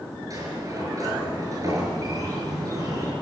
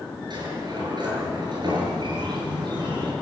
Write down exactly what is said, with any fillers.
(no speech)